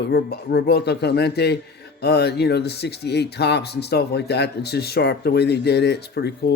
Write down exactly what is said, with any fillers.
Roberto Clemente, uh, you know, the sixty-eight tops and stuff like that. It's just sharp the way they did it. It's pretty cool.